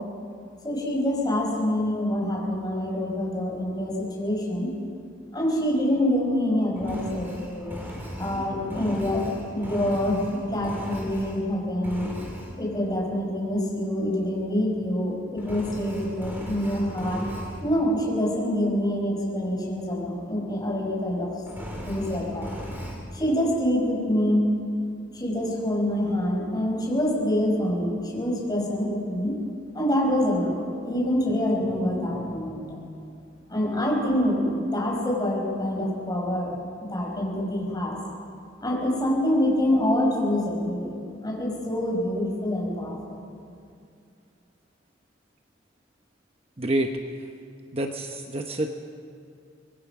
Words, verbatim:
So she just asked me what happened, and I told her the entire situation, and she didn't give me any advice like, uh, you know, your, your cat will be in heaven. It will definitely miss you. It didn't leave you. It will stay with you in your heart. No, she doesn't give me any explanations about or any kind of things like that. She just stayed with me. She just held my hand and she was there for me. She was present with me, and that was enough. Even today, I remember that moment. And I think that's the kind kind of power that empathy has. And it's something we can all choose every day. And it's so beautiful and powerful. Great. That's that's a